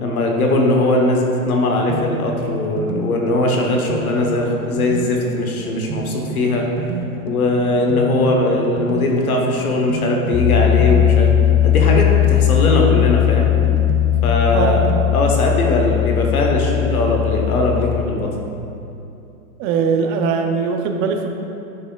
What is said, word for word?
لما جابوا ان هو الناس بتتنمر عليه في القطر و- وان هو شغال شغلانه زي زي الزفت، مش مش مبسوط فيها، وان هو المدير بتاعه في الشغل مش عارف بيجي عليه ومش عارف. دي حاجات بتحصل لنا كلنا، فاهم؟ فا اه اه ساعات بيبقى بيبقى فعلا الشرير اقرب ليك اقرب ليك من البطل. آه، لا، انا يعني واخد بالي في